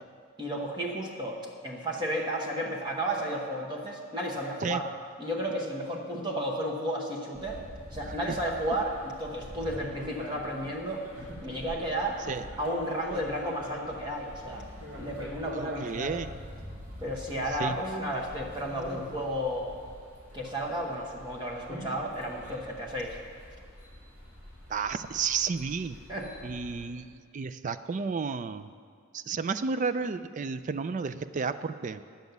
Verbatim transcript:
y lo cogí justo en fase beta, o sea que acaba de salir el juego, entonces nadie sabía jugar. Sí. Y yo creo que es el mejor punto para coger un juego así shooter. O sea, nadie sabe jugar, entonces tú desde el principio estás aprendiendo. Me llegué a quedar sí. a un rango del rango más alto que hay, o sea, le pegué una buena visión. Pero si ahora, sí. pues nada, estoy esperando algún juego que salga, bueno, supongo que habrás escuchado, era mucho el G T A seis. Ah, sí, sí vi. Y, y está como... Se me hace muy raro el, el fenómeno del G T A porque